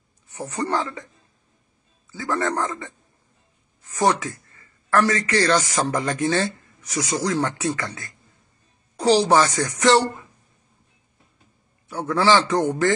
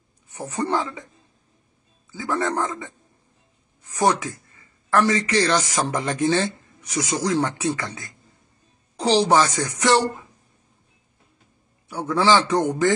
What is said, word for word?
fofu maada de libanais maada de fote amerike ira samba lagine sosogui matin kande ko ba se feu donc nana to be